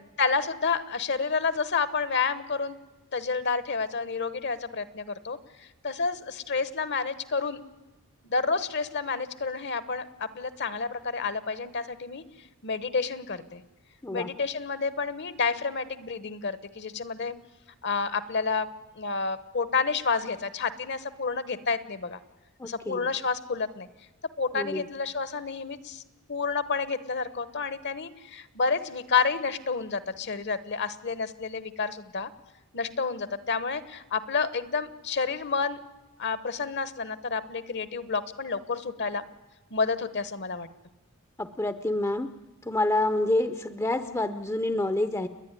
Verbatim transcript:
त्याला सुद्धा शरीराला जसं आपण व्यायाम करून तजेलदार ठेवायचा, निरोगी ठेवायचा प्रयत्न करतो, तसंच स्ट्रेसला मॅनेज करून दररोज स्ट्रेसला मॅनेज करणं हे आपण आपल्याला चांगल्या प्रकारे आलं पाहिजे आणि त्यासाठी मी मेडिटेशन करते. वाह! मेडिटेशनमध्ये पण मी डायफ्रॅमॅटिक ब्रीथिंग करते, की ज्याच्यामध्ये अ, आपल्याला अ, पोटाने श्वास घ्यायचा. छातीने असं पूर्ण घेता येत नाही बघा. असा ओके. पूर्ण श्वास फुलत नाही. तर हं, पोटाने हं. घेतलेला श्वास हा नेहमीच पूर्णपणे घेतल्यासारखं होतं आणि त्यांनी बरेच विकारही नष्ट होऊन जातात. शरीरातले असले नसलेले विकारसुद्धा नष्ट होऊन जातात. त्यामुळे आपलं एकदम शरीर, मन अ, प्रसन्न असलं ना, तर आपले क्रिएटिव्ह ब्लॉक्स पण लवकर सुटायला मदत होते असं मला वाटतं. अप्रतिम मॅम. तुम्हाला म्हणजे सगळ्याच बाजूनी नॉलेज आहे.